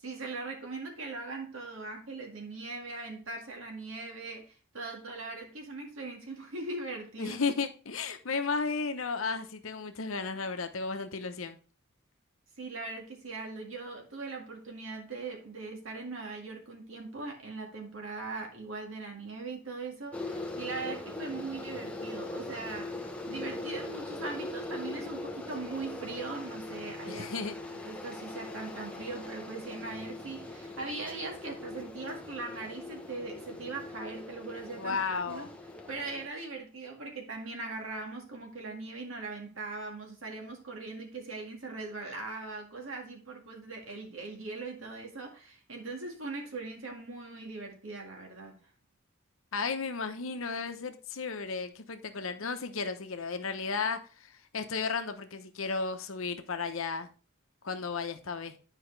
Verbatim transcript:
Sí, se lo recomiendo que lo hagan todo, Ángeles de Nieve, aventarse a la nieve, todo, todo. La verdad es que es una experiencia muy divertida. Me imagino. Ah, sí, tengo muchas ganas, la verdad, tengo bastante ilusión. Sí, la verdad que sí, Aldo. Yo tuve la oportunidad de, de estar en Nueva York un tiempo en la temporada igual de la nieve y todo eso. Y la verdad que fue muy divertido. O sea, divertido en muchos ámbitos. También es un poquito muy frío. No sé, allá esto sí sea tan tan frío, pero pues sí, en Nueva York sí. Había días que hasta sentías que la nariz se te, se te iba a caer, te lo juro. O sea, tan frío. Wow. Pero era divertido porque también agarrábamos como que la nieve y nos la aventábamos, o salíamos corriendo y que si alguien se resbalaba, cosas así por pues, de- el, el hielo y todo eso. Entonces fue una experiencia muy, muy divertida, la verdad. Ay, me imagino, debe ser chévere, qué espectacular. No, sí quiero, sí quiero. En realidad estoy ahorrando porque sí quiero subir para allá cuando vaya esta vez.